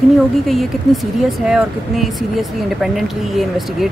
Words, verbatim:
इतनी होगी कि ये कितनी सीरियस है और कितनी सीरियसली इंडिपेंडेंटली ये इन्वेस्टिगेट